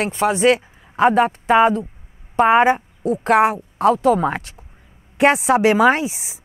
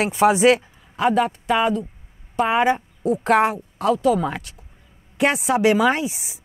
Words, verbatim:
tem que fazer adaptado para o carro automático. Quer saber mais?